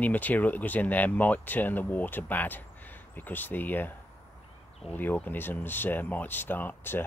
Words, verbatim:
Any material that goes in there might turn the water bad, because the uh, all the organisms uh, might start uh,